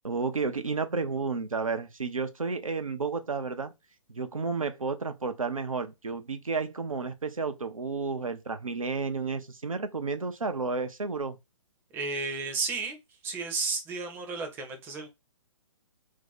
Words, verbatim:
Okey, okey. Y una pregunta, a ver, si yo estoy en Bogotá, ¿verdad? ¿Yo cómo me puedo transportar mejor? Yo vi que hay como una especie de autobús, el Transmilenio, eso. ¿Sí me recomienda usarlo? ¿Es seguro? Eh, sí, sí es, digamos, relativamente seguro.